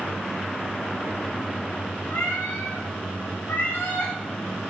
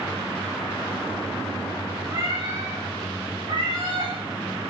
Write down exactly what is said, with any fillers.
(no speech)